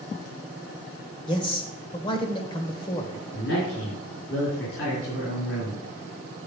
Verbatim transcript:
Yes, but why didn't it come before? The Night King, Lilith retired to her own room.